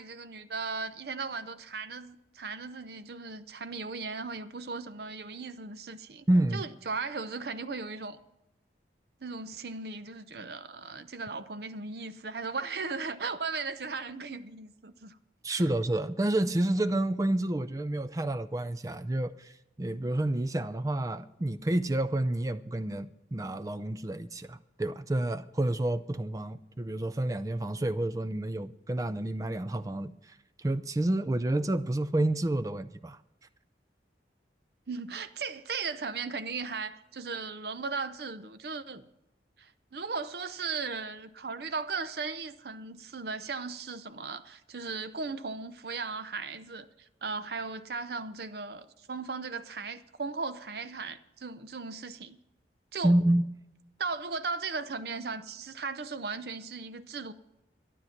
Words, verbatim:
这个女的一天到晚都缠着缠着自己，就是柴米油盐，然后也不说什么有意思的事情，就嗯，久而久之肯定会有一种那种心理，就是觉得这个老婆没什么意思，还是外面的外面的其他人更有意思这种。是的，是的，但是其实这跟婚姻制度我觉得没有太大的关系啊。就也比如说你想的话，你可以结了婚，你也不跟你的那老公住在一起啊，对吧？这或者说不同房，就比如说分两间房睡，或者说你们有更大能力买两套房子，就其实我觉得这不是婚姻制度的问题吧？这这个层面肯定还就是轮不到制度，就是如果说是考虑到更深一层次的，像是什么，就是共同抚养孩子，呃，还有加上这个双方这个财婚后财产这种这种事情，就嗯，到如果到这个层面上，其实它就是完全是一个制度。